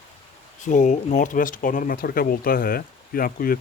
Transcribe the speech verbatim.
so north west corner method क्या बोलता है कि आपको ये